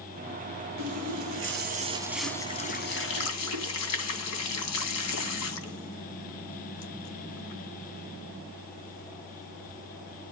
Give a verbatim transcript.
(no speech)